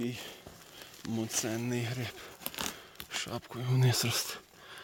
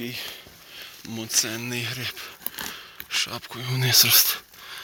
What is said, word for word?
Моценний гриб. Шапкою вниз росте.